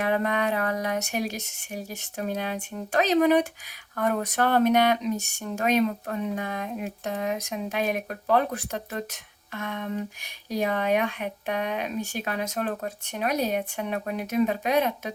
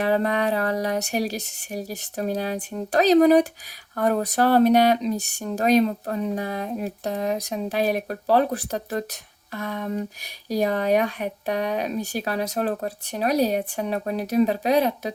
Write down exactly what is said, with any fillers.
määral selgis, selgistumine on siin toimunud, arusaamine, mis siin toimub, on nüüd, see on täielikult valgustatud ja jah, et mis iganes olukord siin oli, et see on nagu nüüd ümber pööratud.